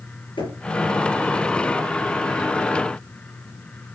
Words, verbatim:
(no speech)